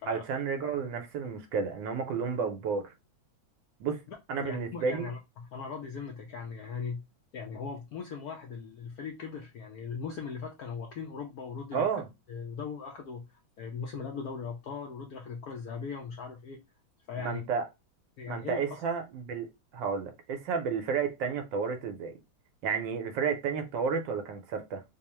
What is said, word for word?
علشان رجعوا لنفس المشكلة ان هما كلهم بقوا كبار. بص، لا انا يعني م- بالنسبة يعني لي. انا أنا راضي ذمتك يعني يعني يعني هو في موسم واحد ال- الفريق كبر. يعني الموسم اللي فات كانوا واكلين اوروبا، ورودري اخد اه. دوري، اخدوا الموسم اللي قبله دوري ابطال، ورودري اخد الكره الذهبيه ومش عارف ايه. ما فيعني انت ما يعني انت ايه اللي حصل؟ قيسها بال هقول لك قيسها بالفرق التانية اتطورت ازاي. يعني الفرق التانية اتطورت ولا كانت ثابتة؟